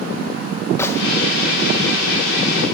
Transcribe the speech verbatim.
(no speech)